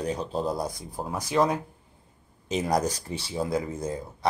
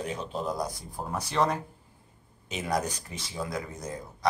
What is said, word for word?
Dejo todas las informaciones en la descripción del video.